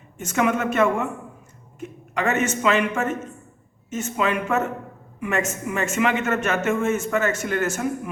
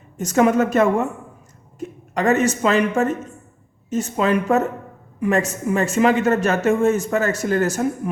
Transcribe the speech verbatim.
इसका मतलब क्या हुआ कि अगर इस पॉइंट पर इस पॉइंट पर मैक्स मैक्सिमा की तरफ जाते हुए इस पर एक्सीलरेशन